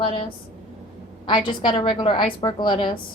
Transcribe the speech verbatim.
lettuce. I just got a regular iceberg lettuce.